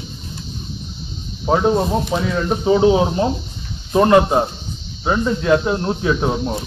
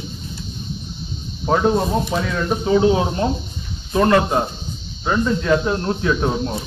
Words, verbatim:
படு வருமம் பன்னிரெண்டு, தொடு வருமம் தொண்ணூத்தாறு, ரெண்டும் சேர்த்து நூத்தி எட்டு வருமம் வரும்.